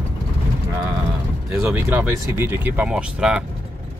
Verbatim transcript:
Ah, resolvi gravar esse vídeo aqui para mostrar